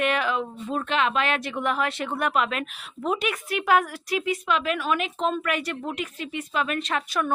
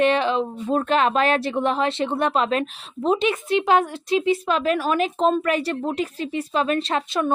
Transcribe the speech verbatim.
Burqa abaya যেগুলো হয় সেগুলো পাবেন। বুটিক থ্রি থ্রি পিস পাবেন অনেক কম প্রাইজে, বুটিক থ্রি পিস পাবেন সাতশো